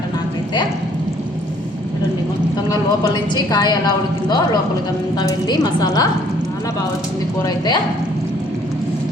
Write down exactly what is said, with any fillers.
నాకైతే చూడండి మొత్తంగా లోపల నుంచి కాయ ఎలా ఉడికిందో లోపలికి అంతా వెళ్ళి మసాలా చాలా బాగా వచ్చింది కూర అయితే.